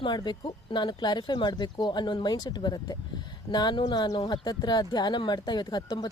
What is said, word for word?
ಮಾಡಬೇಕು, ನಾನು ಕ್ಲಾರಿಫೈ ಮಾಡಬೇಕು ಅನ್ನೋ ಒಂದು ಮೈಂಡ್ ಸೆಟ್ ಬರುತ್ತೆ. ನಾನು ನಾನು ಹತ್ತತ್ರ ಧ್ಯಾನ ಮಾಡ್ತಾ ಇವತ್ತು ಹತ್ತೊಂಬತ್ತು